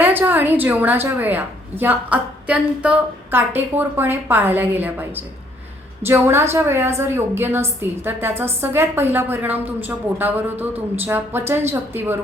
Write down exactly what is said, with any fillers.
खाण्याच्या आणि जेवणाच्या वेळा या अत्यंत काटेकोरपणे पाळल्या गेल्या पाहिजेत. जेवणाच्या वेळा जर योग्य नसतील तर त्याचा सगळ्यात पहिला परिणाम तुमच्या पोटावर होतो, तुमच्या पचनशक्तीवर